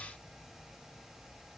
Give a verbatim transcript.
(no speech)